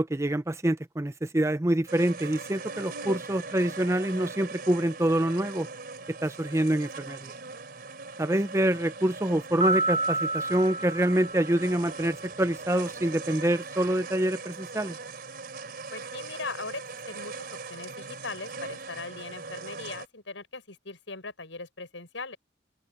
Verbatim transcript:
que llegan pacientes con necesidades muy diferentes y siento que los cursos tradicionales no siempre cubren todo lo nuevo que está surgiendo en enfermería. ¿Sabes ver recursos o formas de capacitación que realmente ayuden a mantenerse actualizados sin depender solo de talleres presenciales? Pues sí, mira, ahora existen muchas opciones digitales para estar al día en enfermería sin tener que asistir siempre a talleres presenciales.